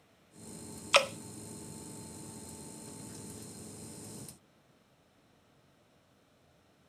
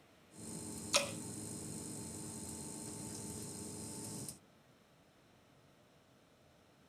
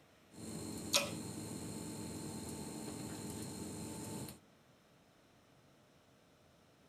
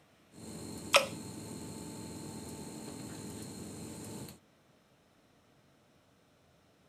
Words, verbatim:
(no speech)